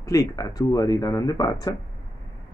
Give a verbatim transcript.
click आ चू वाली इला नंदी पाचा